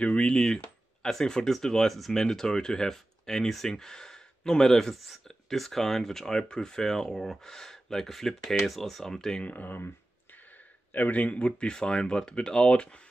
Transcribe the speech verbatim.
you really, I think for this device it's mandatory to have anything, no matter if it's this kind, which I prefer, or like a flip case or something. Um, everything would be fine, but without